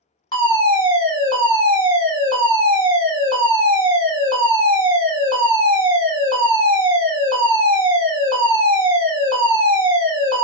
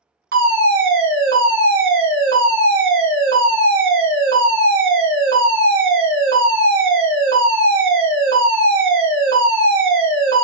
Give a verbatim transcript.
(no speech)